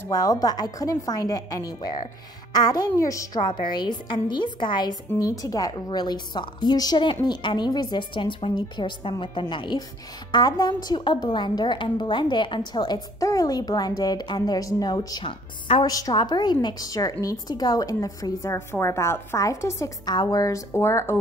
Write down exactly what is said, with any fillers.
well, but I couldn't find it anywhere. Add in your strawberries, and these guys need to get really soft. You shouldn't meet any resistance when you pierce them with a knife. Add them to a blender and blend it until it's thoroughly blended and there's no chunks. Our strawberry mixture needs to go in the freezer for about five to six hours or over.